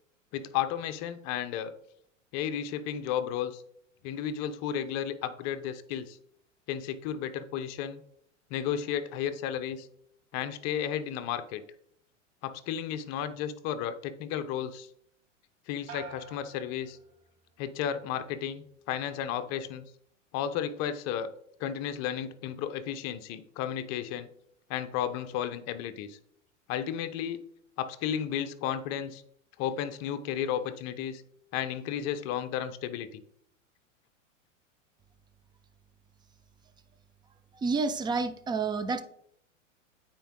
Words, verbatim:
With automation and uh, A I reshaping job roles, individuals who regularly upgrade their skills can secure better position, negotiate higher salaries, and stay ahead in the market. Upskilling is not just for uh, technical roles. Fields like customer service, H R, marketing, finance, and operations also requires uh, continuous learning to improve efficiency, communication, and problem solving abilities. Ultimately, upskilling builds confidence, opens new career opportunities, and increases long term stability. Yes, right. Uh, that